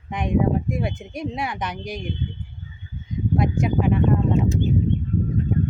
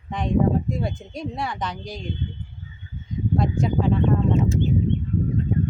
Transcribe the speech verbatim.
நான் இதை மட்டும் வச்சுருக்கேன். இன்னும் அது அங்கேயே இருக்குது. பச்சை கனகாமரம்